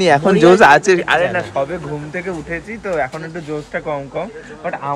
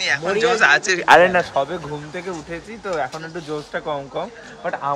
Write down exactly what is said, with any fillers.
এখন জোশ আছে, আরে না সবে ঘুম থেকে উঠেছি তো এখন একটু জোশটা কম কম, বাট